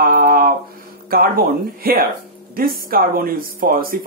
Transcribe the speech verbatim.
uh, carbon here. This carbon is for C